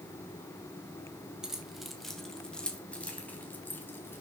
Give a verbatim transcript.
(no speech)